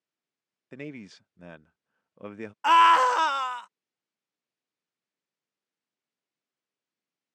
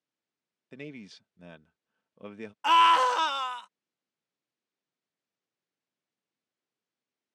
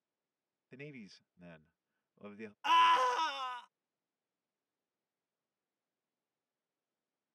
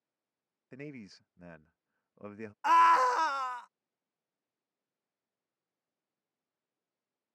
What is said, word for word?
The Navy's men of the Ah!